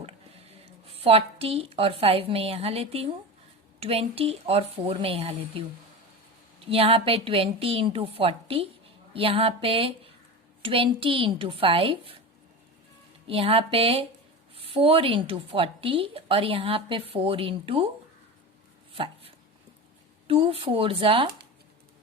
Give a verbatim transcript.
Forty और five में यहाँ लेती हूँ, ट्वेंटी और फोर में यहाँ लेती हूँ। यहाँ पे ट्वेंटी इंटू फोर्टी, यहाँ पे ट्वेंटी इंटू फाइव, यहाँ पे फोर इंटू फोर्टी और यहाँ पे four into five. To four जा